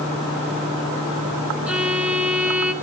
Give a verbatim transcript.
(no speech)